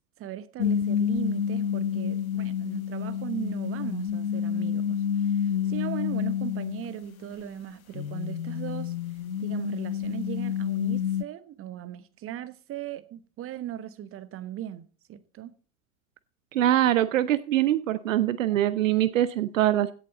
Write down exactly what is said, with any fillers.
saber establecer límites, porque, bueno, en los trabajos no vamos a ser amigos, sino, bueno, buenos compañeros y todo lo demás, pero cuando estas dos, digamos, relaciones llegan a unirse o a mezclarse, puede no resultar tan bien, ¿cierto? Claro, creo que es bien importante tener límites en todas las